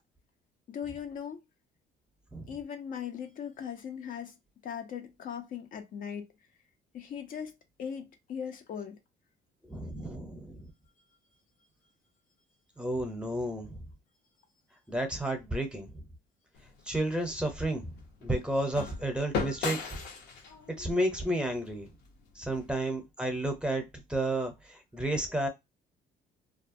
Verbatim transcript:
Do you know, even my little cousin has started coughing at night. He just eight years old. Oh no, that's heartbreaking. Children suffering because of adult mistake. It makes me angry. Sometimes I look at the gray sky